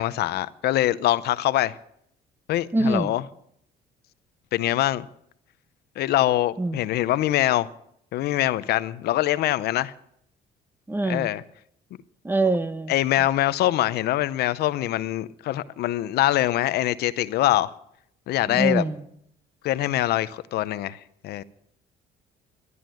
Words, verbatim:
ภาษาก็เลยลองทักเข้าไปเฮ้ยฮัลโหลอือหือเป็นไงบ้างเฮ้ยเราอืมเห็นเห็นว่ามีแมวเห็นว่ามีแมวเหมือนกันเราก็เลี้ยงแมวเหมือนกันนะเเออออเไอออแมวแมวส้มอ่ะเห็นว่าเป็นแมวส้มนี่มันเขามันร่าเริงไหมเอเนเจติกหรือเปล่าแล้วอยากได้อืมแบบเพื่อนให้แมวเราอีกตัวหนึ่งไงเออ